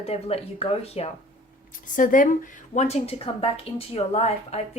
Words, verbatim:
they've let you go here. So them wanting to come back into your life, I think